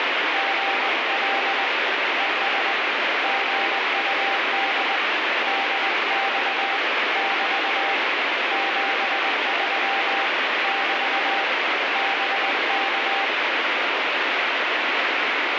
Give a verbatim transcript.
(no speech)